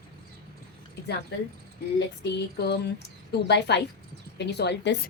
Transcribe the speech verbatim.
Example, let's take um, two by five. When you solve this,